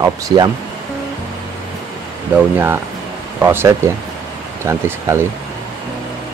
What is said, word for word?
opsiam, daunnya roset ya, cantik sekali.